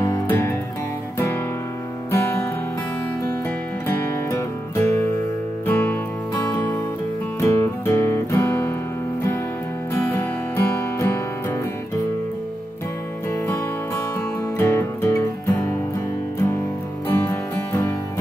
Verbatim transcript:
(no speech)